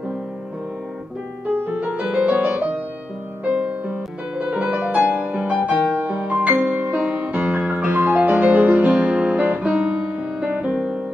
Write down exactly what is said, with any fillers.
(no speech)